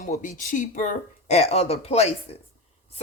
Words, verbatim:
will be cheaper at other places.